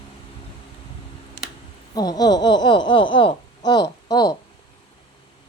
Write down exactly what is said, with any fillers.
Oh, oh, oh, oh, oh, oh, oh, oh.